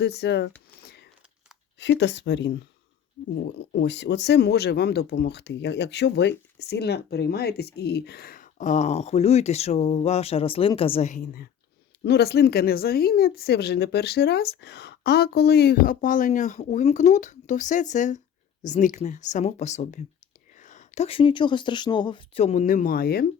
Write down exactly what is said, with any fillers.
Це фітоспорін. Ось, оце може вам допомогти. Якщо ви сильно переймаєтесь і а, хвилюєтесь, що ваша рослинка загине. Ну, рослинка не загине, це вже не перший раз, а коли опалення увімкнуть, то все це зникне само по собі. Так що нічого страшного в цьому немає.